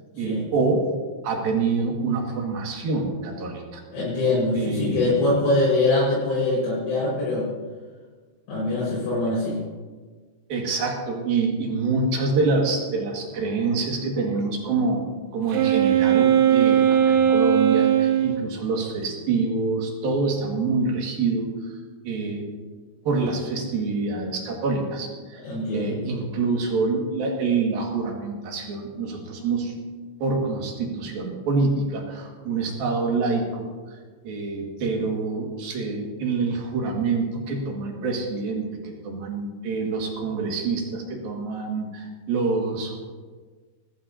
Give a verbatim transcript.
eh, o ha tenido una formación católica. Entiendo, eh, sí, que después puede, de grande puede cambiar, pero al menos se forman así. Exacto, y, y muchas de las, de las creencias que tenemos como, como en general eh, acá en Colombia, incluso los festivos, todo está muy regido eh, por las festividades católicas. Eh, incluso la, la juramentación, nosotros somos por constitución política un estado laico, eh, pero se, en el juramento que toma el presidente, que toman eh, los congresistas, que toman los